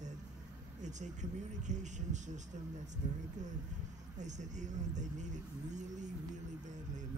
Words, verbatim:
It's a communication system that's very good. I said, Elon, they need it really, really badly.